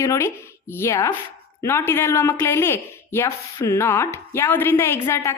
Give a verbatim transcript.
ನೋಡಿ F not ಇದೆ ಅಲ್ವಾ ಮಕ್ಕಳೇ, ಇಲ್ಲಿ ಎಫ್ ನಾಟ್ ಯಾವುದರಿಂದ ಎಕ್ಸಾಕ್ಟ್